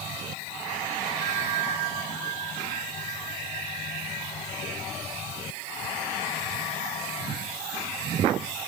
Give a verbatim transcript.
(no speech)